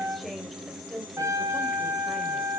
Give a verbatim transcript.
exchanged a stilted, perfunctory kindness.